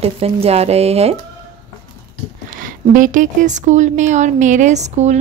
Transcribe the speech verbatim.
Tiffin जा रहे हैं। बेटे के स्कूल में और मेरे स्कूल